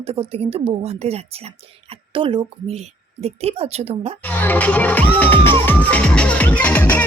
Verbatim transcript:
করতে করতে কিন্তু বউ আনতে যাচ্ছিলাম, এত লোক মিলে দেখতেই পাচ্ছ তোমরা।